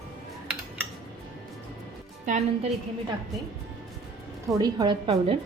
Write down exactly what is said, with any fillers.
त्यानंतर इथे मी टाकते थोडी हळद पावडर,